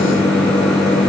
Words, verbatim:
(no speech)